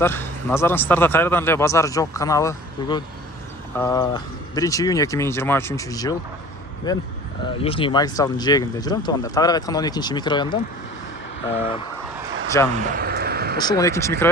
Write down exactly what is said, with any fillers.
Назарыңыздарда қайрадан эле базар жок каналы. Бүгүн биринчи июнь эки миң жыйырма үчүнчү жыл. Мен Южный магистралдын жээгинде жүрөм. Тоонда тагыраак айтканда он экинчи микрорайондон жанында. Ушул он экинчи микрорайон